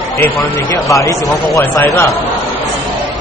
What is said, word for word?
誒，可能你嘅吧，你是我講我係細啦。